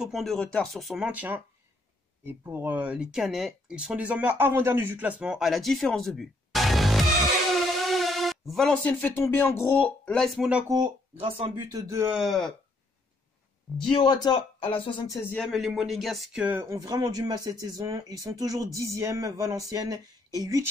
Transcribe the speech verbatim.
points de retard sur son maintien. Et pour euh, les Canets, ils sont désormais avant-derniers du classement à la différence de but. Valenciennes fait tomber en gros l'A S Monaco grâce à un but de euh, Diawara à la soixante-seizième. Les Monégasques ont vraiment du mal cette saison. Ils sont toujours dixième, Valenciennes, et huitième.